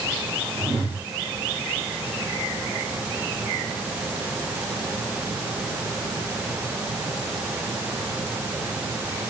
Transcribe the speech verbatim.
(no speech)